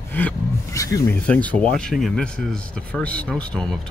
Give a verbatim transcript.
Excuse me, thanks for watching, and this is the first snowstorm of